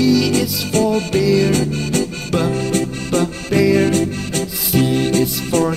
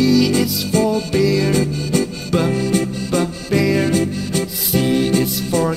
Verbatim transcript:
B is for bear, b, b, bear. C is for